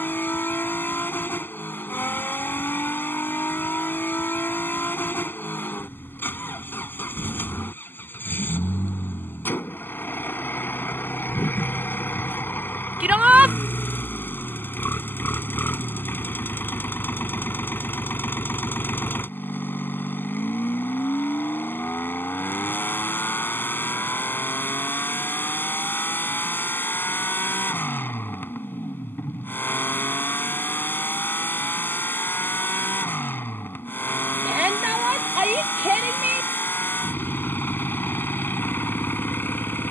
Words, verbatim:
Get off!